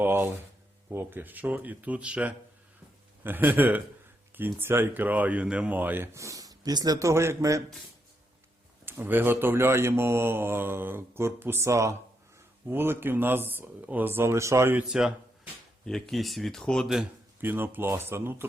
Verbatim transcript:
Поки що, і тут ще кінця і краю немає. Після того, як ми виготовляємо корпуса вуликів, у нас залишаються якісь відходи пінопласта. Ну,